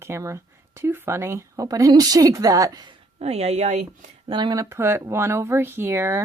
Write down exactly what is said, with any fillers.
camera. Too funny. Hope I didn't shake that. Ay, ay, ay. And then I'm going to put one over here.